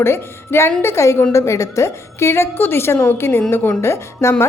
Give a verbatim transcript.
കൂടെ രണ്ട് കൈകൊണ്ടും എടുത്ത് കിഴക്കു ദിശ നോക്കി നിന്നുകൊണ്ട് നമ്മൾ